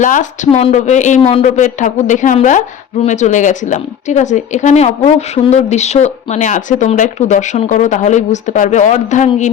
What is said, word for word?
Last মণ্ডপে, এই মণ্ডপের ঠাকুর দেখে আমরা রুমে চলে গেছিলাম। ঠিক আছে, এখানে অপরূপ সুন্দর দৃশ্য মানে আছে, তোমরা একটু দর্শন করো তাহলেই বুঝতে পারবে। অর্ধাঙ্গিনী